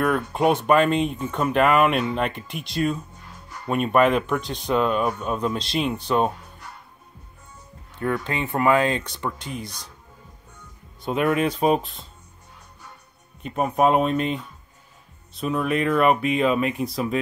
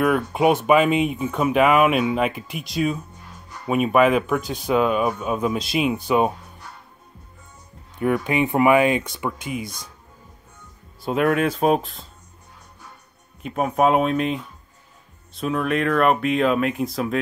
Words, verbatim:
you're close by me, you can come down and I can teach you when you buy the purchase uh, of, of the machine. So you're paying for my expertise. So there it is, folks. Keep on following me. Sooner or later I'll be uh, making some videos.